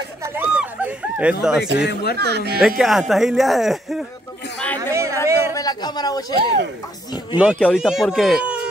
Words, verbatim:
Esto sí. Es que hasta ahí le hace. A ver, a ver, la cámara, no, es que ahorita porque...